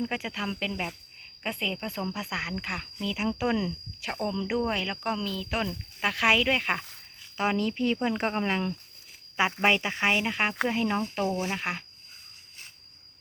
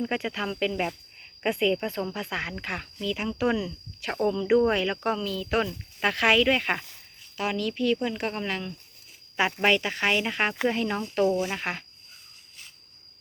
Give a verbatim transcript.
ก็จะทำเป็นแบบเกษตรผสมผสานค่ะมีทั้งต้นชะอมด้วยแล้วก็มีต้นตะไคร้ด้วยค่ะตอนนี้พี่เพื่อนก็กำลังตัดใบตะไคร้นะคะเพื่อให้น้องโตนะคะ